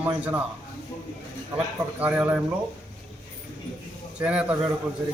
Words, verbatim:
సంబంధించిన కలెక్టర్ కార్యాలయంలో చేనేత వేడుకలు జరిగి